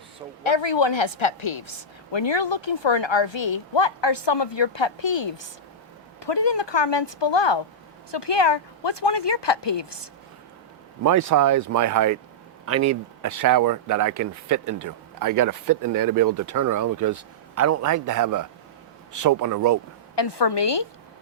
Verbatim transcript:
So everyone has pet peeves. When you're looking for an R V, what are some of your pet peeves? Put it in the comments below. So Pierre, what's one of your pet peeves? My size, my height, I need a shower that I can fit into. I gotta fit in there to be able to turn around because I don't like to have a soap on a rope. And for me,